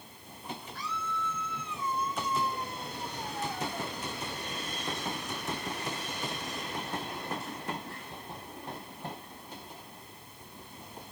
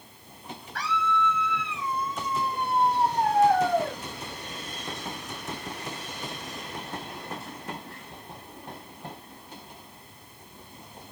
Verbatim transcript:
(no speech)